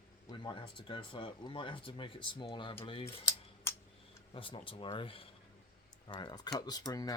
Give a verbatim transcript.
we might have to go for, we might have to make it smaller, I believe. That's not to worry. Alright, I've cut the spring now.